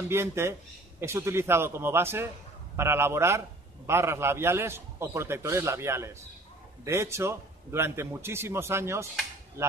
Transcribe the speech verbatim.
ambiente es utilizado como base para elaborar barras labiales o protectores labiales. De hecho, durante muchísimos años, la